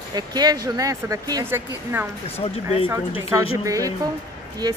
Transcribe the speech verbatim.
É queijo, né? Essa daqui? Essa aqui, não. É sal de bacon. É sal de bacon. De sal de bacon.